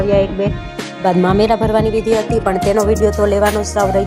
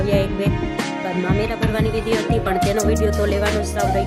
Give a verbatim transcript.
એક બે બાદ મામેરા ભરવાની વિધિ હતી, પણ તેનો વિડીયો તો લેવાનો જ રહી